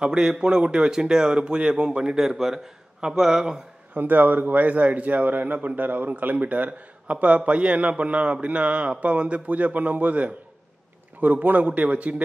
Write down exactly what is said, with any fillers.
அப்படி பூனைக்குட்டியை வச்சுட்டு அவர் பூஜை எப்பவும் பண்ணிகிட்டே இருப்பார். அப்போ வந்து அவருக்கு வயசாகிடுச்சு, அவரை என்ன பண்ணிட்டார், அவரும் கிளம்பிட்டார். அப்போ பையன் என்ன பண்ணான் அப்படின்னா, அப்பா வந்து பூஜை பண்ணும்போது ஒரு பூனைக்குட்டியை வச்சுட்டு